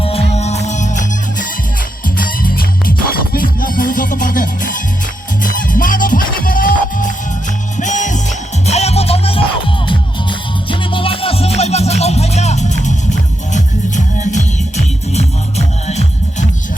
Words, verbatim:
(no speech)